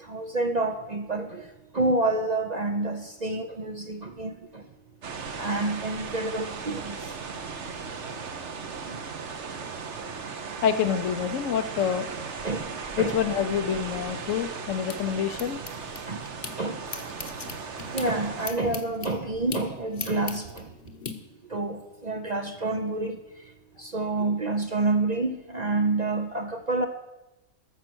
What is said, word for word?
thousands of people who all love and the same music in an incredible feelings. I can only imagine what. Uh, which one have you been uh, to? Any recommendation? Yeah, I have a been a Glastonbury, yeah, Glastonbury, so Glastonbury, and uh, a couple of